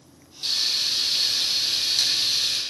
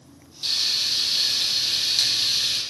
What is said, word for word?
(no speech)